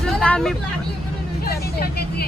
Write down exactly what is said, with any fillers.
आम्ही